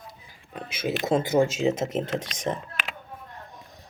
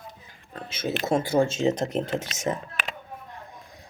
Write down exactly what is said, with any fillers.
Şöyle kontrolcüyle takayım Tetris'e.